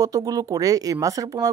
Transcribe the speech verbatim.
কতগুলো করে এই মাছের পোনা